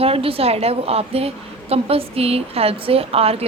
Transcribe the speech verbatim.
third जो side है वो आपने कंपास की हेल्प से आर्क